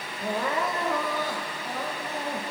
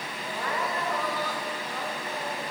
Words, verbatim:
(no speech)